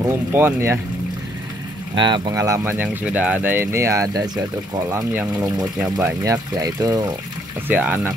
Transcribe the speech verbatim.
rumpon ya. Nah, pengalaman yang sudah ada ini, ada suatu kolam yang lumutnya banyak, yaitu si anak